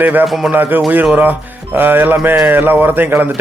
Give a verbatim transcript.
வேப்ப முன்னாக்கு, உயிர் உரம் எல்லாமே எல்லா உரத்தையும் கலந்துட்டு